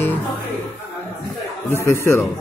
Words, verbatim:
ഇത് സ്പെഷ്യലോ?